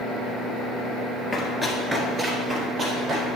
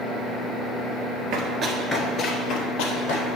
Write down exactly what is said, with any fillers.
(no speech)